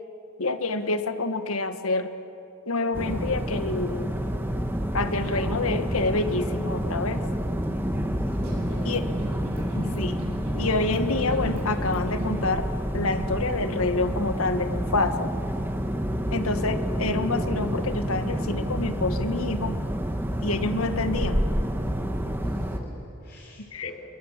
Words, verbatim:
y allí empieza como que a hacer nuevamente aquel, aquel reino de él quede bellísimo otra vez. Y, sí, y hoy en día, bueno, acaban de contar la historia del Rey León como tal, de Mufasa. Entonces era un vacilón porque yo estaba en el cine con mi esposo y mi hijo y ellos no entendían.